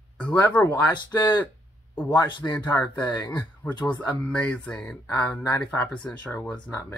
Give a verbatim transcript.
whoever watched it, watched the entire thing, which was amazing. I'm ninety-five percent sure it was not me.